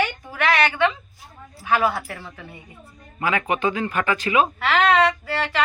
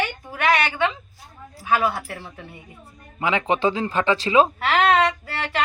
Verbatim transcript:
এই পুরা একদম ভালো হাতের মতন হয়ে গেছে। মানে কতদিন ফাটা ছিল? হ্যাঁ